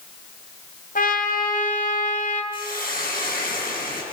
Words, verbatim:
(no speech)